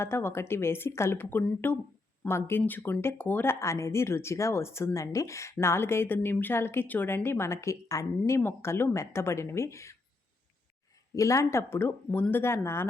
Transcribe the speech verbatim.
తర్వాత ఒకటి వేసి కలుపుకుంటూ మగ్గించుకుంటే కూర అనేది రుచిగా వస్తుందండి. నాలుగైదు నిమిషాలకి చూడండి మనకి అన్ని ముక్కలు మెత్తబడినవి. ఇలాంటప్పుడు ముందుగా నాన